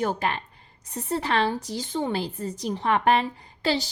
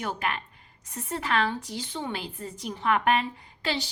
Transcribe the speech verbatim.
就感。十四堂极速美字进化班更是